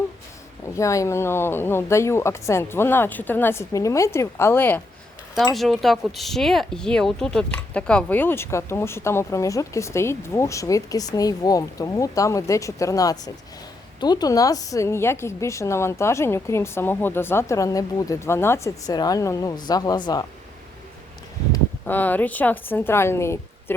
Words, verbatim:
Я іменно ну, даю акцент. Вона чотирнадцять міліметрів, але там же отак от ще є отут от така вилочка, тому що там у проміжутки стоїть двохшвидкісний ВОМ, тому там іде чотирнадцять. Тут у нас ніяких більше навантажень, окрім самого дозатора, не буде. дванадцять – це реально ну, за глаза. Рычаг центральний